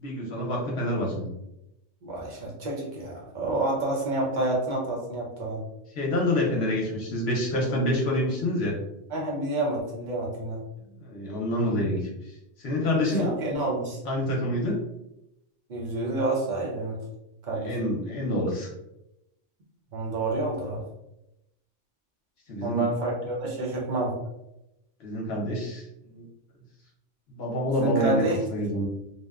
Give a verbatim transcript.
Bir gün sonra baktı Fener basıldı. Vay çocuk ya. O hatasını yaptı, hayatın hatasını yaptı. Şeyden dolayı Fener'e geçmiş. Siz Beşiktaş'tan beş gol yemişsiniz ya. He biliyorum, biliyorum. Yani ondan dolayı geçmiş. Senin kardeşin şampiyon olmuş. Hangi takımıydı? Yüzde yüz Galatasaray. Evet. En, en olası. Onun doğru yolda. İşte bizim, ondan farklı yolda şaşırtmam. Bizim kardeş babam o da babam.